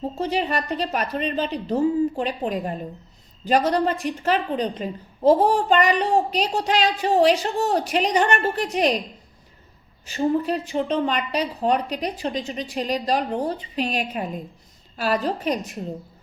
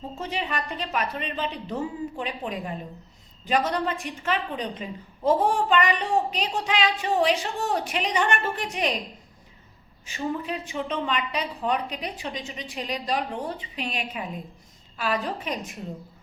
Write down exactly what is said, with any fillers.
মুখুজ্জের হাত থেকে পাথরের বাটি ধুম করে পড়ে গেল। জগদম্বা চিৎকার করে উঠলেন, ওগো পাড়ার লোক, কে কোথায় আছো? এসো গো, ছেলে ধরা ঢুকেছে। সুমুখের ছোট মাঠটায় ঘর কেটে ছোট ছোট ছেলের দল রোজ ফেঙে খেলে। আজও খেলছিল।